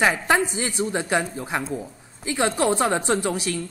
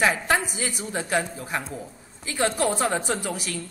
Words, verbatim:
在单子叶植物的根有看过一个构造的正中心